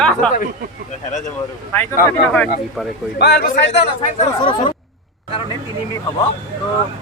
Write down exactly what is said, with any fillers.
কারণে তিনি মিনিট হব তো